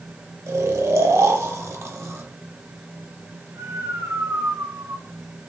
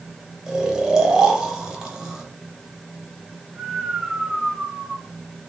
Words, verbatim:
(no speech)